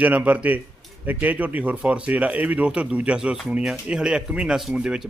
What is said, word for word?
number पर एक ये झोटी होर फॉर सेल आ, ये भी दोस्तों दूजा सूआ सूनी आ, ये हले एक महीना सून दे विच